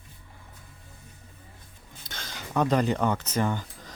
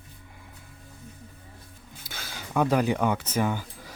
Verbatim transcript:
А далі акція